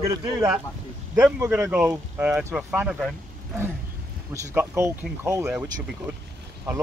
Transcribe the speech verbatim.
We're going to do that. Then we're going to go uh, to a fan event, which has got Gold King Cole there, which should be good.